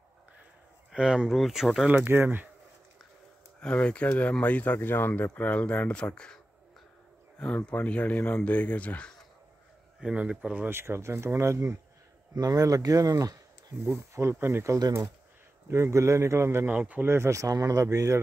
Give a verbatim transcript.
अमरूद छोटे लगे ने, वेख्या जाए मई तक जान दे, अप्रैल के एंड तक। हम पानी शानी इन्होंने दे के इन्हों की परवरिश करते हैं। तो हम अज नवे लगे ने ना, फुल पे निकलते न, जो गिले निकलन दे नाल फुले, फिर सामन का बीज